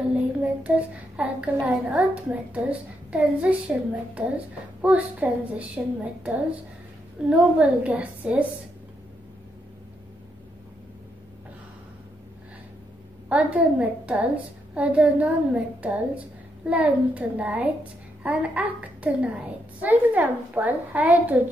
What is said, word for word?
Alkali methods, alkaline earth methods, transition methods, post-transition methods, noble gases, other metals, other non-metals, lanthanides and actinides. For example, hydrogen